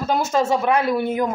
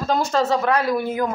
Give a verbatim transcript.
потому что забрали у нее